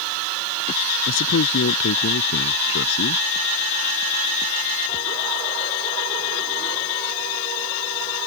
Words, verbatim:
I suppose you won't take anything, Jessie.